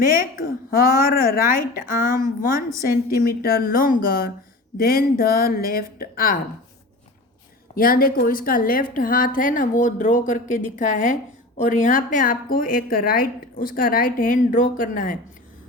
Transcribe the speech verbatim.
make her right arm one centimeter longer than the left arm. यहाँ देखो इसका left हाथ है ना वो ड्रॉ करके दिखा है और यहाँ पे आपको एक राइट उसका राइट हैंड ड्रॉ करना है